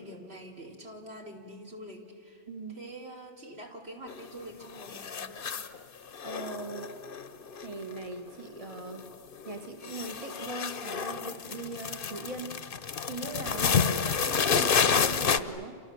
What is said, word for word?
điểm này để cho gia đình đi du lịch. Ừ. Thế uh, chị đã có kế hoạch đi du lịch trong ngày này? Ờ, ngày này chị uh, nhà chị cũng định thôi là đi uh, Phú Yên. Thì như là